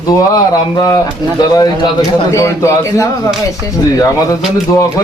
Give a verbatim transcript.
দোয়া আর আমরা যারা এই কাজের সাথে জড়িত আছি জি আমাদের জন্য দোয়া